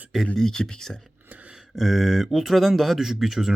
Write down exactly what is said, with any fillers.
elli iki piksel. Ee, Ultra'dan daha düşük bir çözünürlük